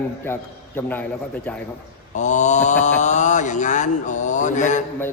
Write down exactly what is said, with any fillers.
จากจำหน่ายแล้วก็ไปจ่ายครับอ๋ออย่างนั้นอ๋อนะ